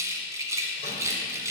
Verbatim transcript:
(no speech)